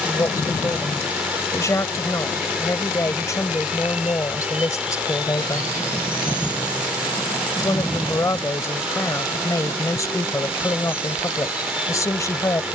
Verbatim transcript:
what was before them, but Jacques did not, and every day he trembled more and more as the list was called over. One of the viragoes in the crowd made no scruple of pulling off in public as soon as she heard